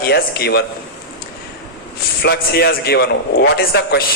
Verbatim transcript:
he has given. Flux he has given. What is the question?